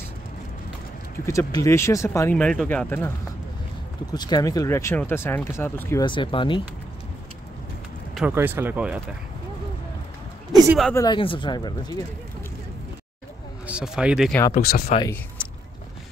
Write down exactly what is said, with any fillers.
क्योंकि जब ग्लेशियर से पानी मेल्ट होकर आता है ना तो कुछ केमिकल रिएक्शन होता है सैंड के साथ, उसकी वजह से पानी टर्कोइज कलर का हो जाता है। इसी बात पे लाइक एंड सब्सक्राइब कर दें, ठीक है। सफाई देखें आप लोग, सफाई